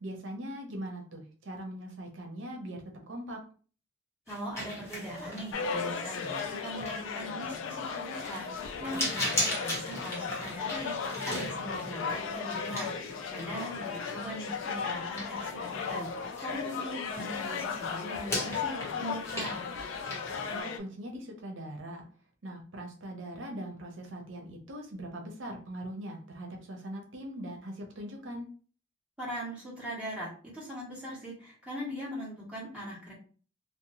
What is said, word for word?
Biasanya gimana tuh cara menyelesaikannya biar tetap kompak? Kalau ada perbedaan nih, biasanya kita mulai menulis sesi terbuka yang disampaikan soal kesadaran dari pengalaman dan melihat cara kebutuhan saya dan solusi kuncinya di sutradara. Nah, peran sutradara dalam proses latihan itu seberapa besar pengaruhnya terhadap suasana tim dan hasil pertunjukan? Peran sutradara itu sangat besar sih, karena dia menentukan arah kreatif